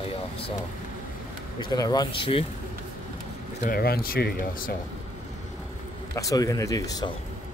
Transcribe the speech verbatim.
Yo, so we're gonna run through. We're gonna run through, yo. So that's what we're gonna do. So.